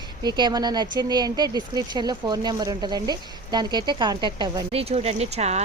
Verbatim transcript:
మీకు ఏమైనా నచ్చింది అంటే డిస్క్రిప్షన్లో ఫోన్ నెంబర్ ఉంటుందండి, దానికైతే కాంటాక్ట్ అవ్వండి. చూడండి చాలా